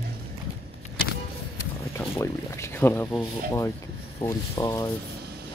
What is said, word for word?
I can't believe we actually got level like forty-five.